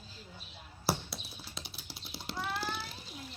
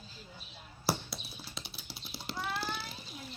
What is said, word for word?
(no speech)